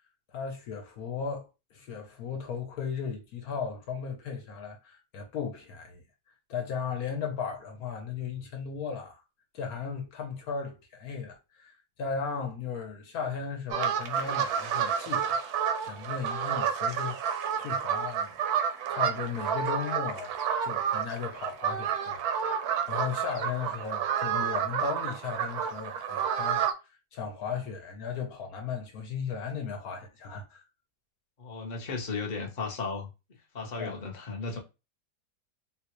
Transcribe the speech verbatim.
它雪服、雪服、头盔这一套装备配下来也不便宜，再加上连着板儿的话，那就一千多了。这还是他们圈里便宜的，再加上就是夏天的时候，前天买的是季卡，整个一共其实最划算，差不多每个周末就人家就跑滑雪去了。然后夏天的时候，就是我们当地夏天的时候，他想滑雪，人家就跑南半球新西兰那边滑雪去了。哦，那确实有点发烧，发烧友的那那种。